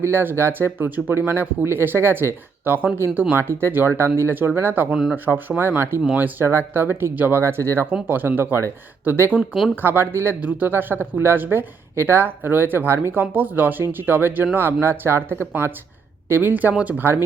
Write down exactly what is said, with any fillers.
বিলাস গাছে প্রচুর পরিমাণে ফুল এসে গেছে তখন কিন্তু মাটিতে জল টান দিলে চলবে না, তখন সব সময় মাটি ময়েশ্চার রাখতে হবে, ঠিক জবা গাছে যেরকম পছন্দ করে। তো দেখুন কোন খাবার দিলে দ্রুততার সাথে ফুল আসবে। এটা রয়েছে ভার্মি কম্পোস্ট। দশ ইঞ্চি টবের জন্য আপনার চার থেকে পাঁচ টেবিল চামচ ভার্মি